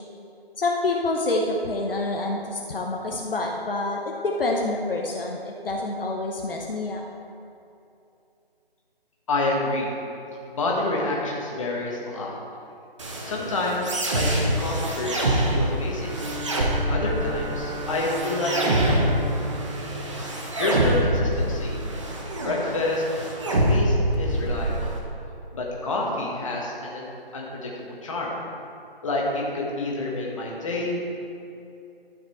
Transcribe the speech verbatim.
Some people say caffeine on an empty stomach is bad, but it depends on the person. It doesn't always mess me up. I agree. Body reactions varies a lot. Sometimes I feel calm first and feel amazing. Other times I feel like a wreck. There's no consistency. Breakfast at least is reliable. But coffee has an un- unpredictable charm. Like it could either make my day